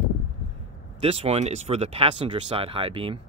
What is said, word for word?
This one is for the passenger side high beam.